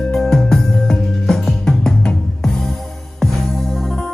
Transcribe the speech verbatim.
(no speech)